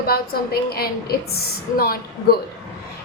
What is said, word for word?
about something and it's not good.